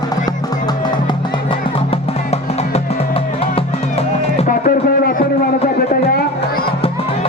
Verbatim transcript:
कातरकोड आपण मानसा भेटा या